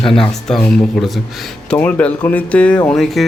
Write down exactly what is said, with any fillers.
এখানে আসতে আরম্ভ করেছে। তো আমার ব্যালকনিতে অনেকে